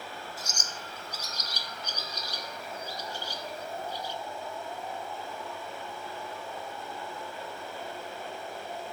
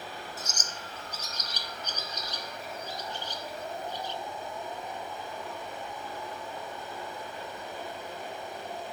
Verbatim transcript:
(no speech)